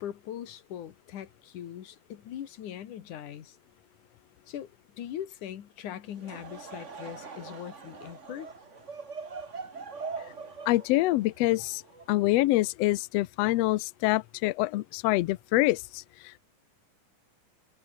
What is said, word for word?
purposeful tech cues, it leaves me energized. So, do you think tracking habits like this is worth the effort? I do because awareness is the final step to, or um, sorry, the first